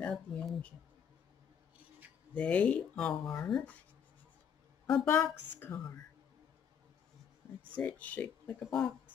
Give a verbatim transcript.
About the engine. They are a boxcar. That's it, shaped like a box.